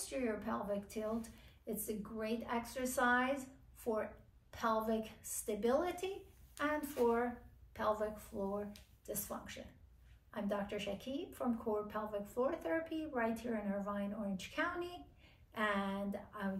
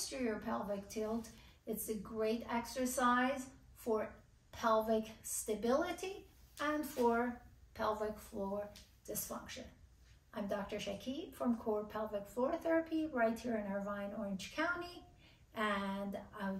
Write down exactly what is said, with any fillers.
posterior pelvic tilt. It's a great exercise for pelvic stability and for pelvic floor dysfunction. I'm Doctor Shakib from Core Pelvic Floor Therapy right here in Irvine, Orange County, and I